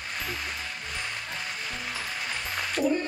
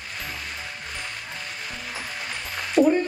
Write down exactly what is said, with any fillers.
俺